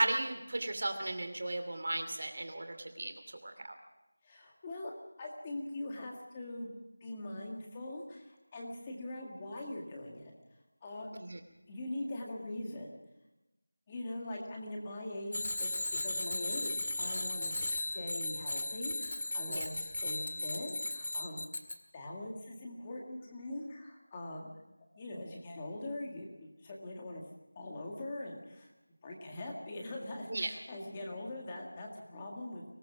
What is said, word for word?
How do you put yourself in an enjoyable mindset in order to be able to work out? Well, I think you have to be mindful and figure out why you're doing it. Uh, Mhm. you need to have a reason. You know, like, I mean, at my age, it's because of my age. I want to stay healthy. I want to Yeah. stay fit. Um, balance is important to me. Um, you know, as you get older, you, you certainly don't want to fall over and break a hip. You know that Yeah. as you get older, that that's a problem with